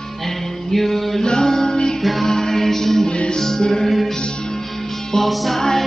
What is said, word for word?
And your lonely cries and whispers fall silent.